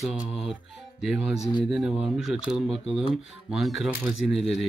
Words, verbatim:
arkadaşlar. Dev hazinede ne varmış? Açalım bakalım. Minecraft hazineleri.